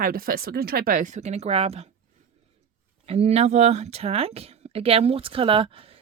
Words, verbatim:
powder first. So we're going to try both. We're going to grab another tag. Again, watercolour